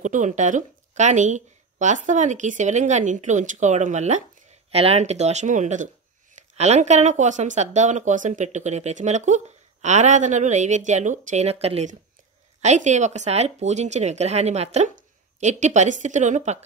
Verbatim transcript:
అనుకుంటూ ఉంటారు. కానీ వాస్తవానికి శివలింగాన్ని ఇంట్లో ఉంచుకోవడం వల్ల ఎలాంటి దోషము ఉండదు. అలంకరణ కోసం, సద్భావన కోసం పెట్టుకునే ప్రతిమలకు ఆరాధనలు, నైవేద్యాలు చేయనక్కర్లేదు. అయితే ఒకసారి పూజించిన విగ్రహాన్ని మాత్రం ఎట్టి పరిస్థితుల్లోనూ పక్క